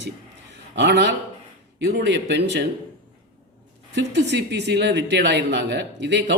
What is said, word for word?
ஆனால் இவருடைய pension fifth சிபிசியில் retired ஆகியிருந்தாங்க. இதே